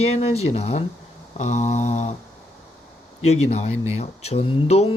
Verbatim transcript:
에너지는 어, 여기 나와 있네요. 전동